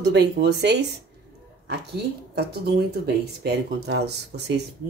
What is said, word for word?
Tudo bem com vocês? Aqui tá tudo muito bem. Espero encontrá-los vocês